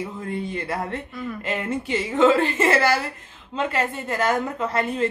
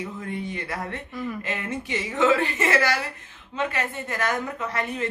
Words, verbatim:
iga horeeyay dhahday ee ninkii iga horeeyay dhahday markaas ay tiraahday marka waxa